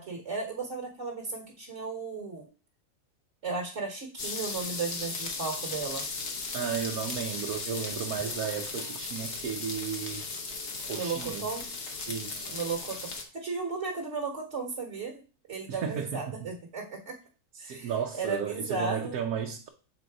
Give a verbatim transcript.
Aquele, era- eu gostava daquela versão que tinha o. Eu acho que era Chiquinho o nome do ajudante de palco dela. Ah, eu não lembro. Eu lembro mais da época que tinha aquele. Melocoton? Isso. Melocoton. Eu tive um boneco do Melocoton, sabia? Ele dava risada. Nossa, Era esse boneco bizarro. tem uma história.